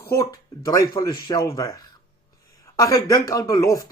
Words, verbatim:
God dryf hulle self weg. Ag, ek dink aan belofte